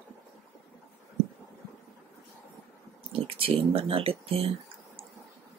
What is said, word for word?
एक चेन बना लेते हैं।